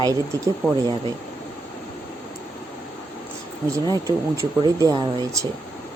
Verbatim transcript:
বাইরের দিকে পড়ে যাবে, ওই জন্য একটু উঁচু করে দেওয়া রয়েছে।